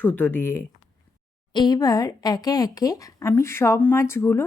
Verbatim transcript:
সুতো দিয়ে। এইবার একে একে আমি সব মাছগুলো